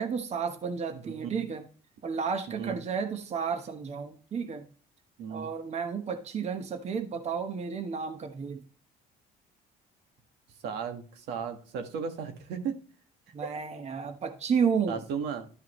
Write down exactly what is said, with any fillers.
है तो सास बन जाती है, ठीक है। और लास्ट का कट हम्म। जाए तो सार समझाओ, ठीक है। हम्म। और मैं हूँ पक्षी रंग सफेद, बताओ मेरे नाम का भेद। साग साग सरसों का साग। मैं यार पक्षी हूँ। सासू माँ।